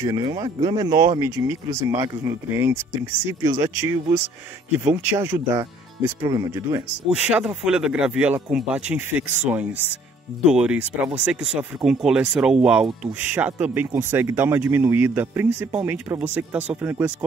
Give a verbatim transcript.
uma gama enorme de micros e macronutrientes, princípios ativos que vão te ajudar nesse problema de doença. O chá da folha da graviola combate infecções, dores. Para você que sofre com colesterol alto, o chá também consegue dar uma diminuída, principalmente para você que está sofrendo com esse